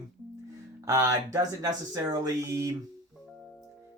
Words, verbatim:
uh, doesn't necessarily